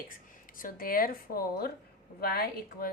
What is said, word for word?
x. So therefore y equals